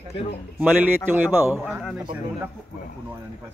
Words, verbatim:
Maliliit yung iba oh.